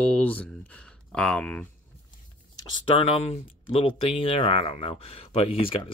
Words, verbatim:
and um, sternum little thingy there. I don't know, but he's got his